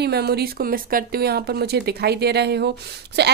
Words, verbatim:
Memories को miss करते हुए यहाँ पर मुझे दिखाई दे रहे हो। सो